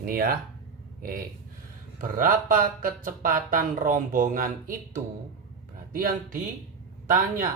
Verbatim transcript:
Ini ya. Oke. Berapa kecepatan rombongan itu? Berarti yang ditanya